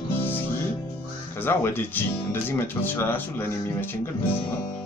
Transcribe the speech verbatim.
ከዛ ወደ G እንደዚህ መጫወት ይችላልላችሁ ለኔ የሚመቸኝ ግን እንደዚህ ነው